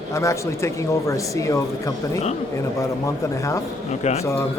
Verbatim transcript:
I'm actually taking over as C E O of the company oh. in about a month and a half. Okay. So I'm